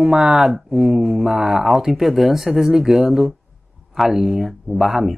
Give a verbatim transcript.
uma, uma alta impedância desligando a linha no barramento.